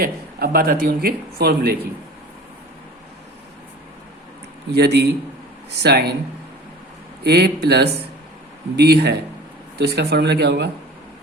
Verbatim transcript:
अब बात आती है उनके फॉर्मूले की। यदि साइन ए प्लस बी है तो इसका फॉर्मूला क्या होगा?